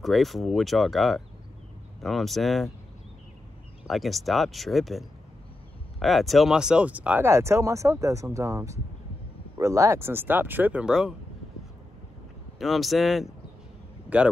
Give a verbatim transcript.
grateful for what y'all got. You know what I'm saying? Like, and stop tripping. I gotta tell myself, I gotta tell myself that sometimes. Relax and stop tripping, bro. You know what I'm saying?